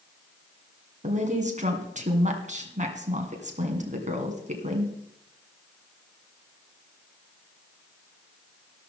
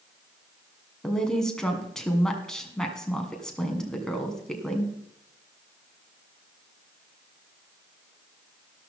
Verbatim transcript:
"The lady's drunk too much," Maximoff explained to the girls, giggling.